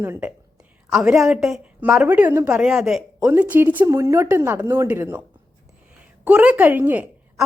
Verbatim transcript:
ുണ്ട് അവരാകട്ടെ മറുപടി ഒന്നും പറയാതെ ഒന്ന് ചിരിച്ച് മുന്നോട്ട് നടന്നുകൊണ്ടിരുന്നു. കുറെ കഴിഞ്ഞ്